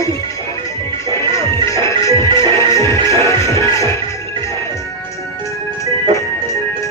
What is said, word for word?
(no speech)